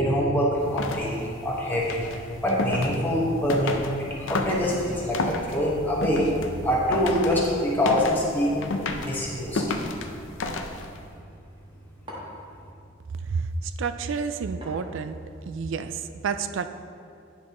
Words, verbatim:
homework not big, not heavy, but meaningful, personal. It contains things like that throwing away a tool just because it's being misused. Structure is important, yes, but structure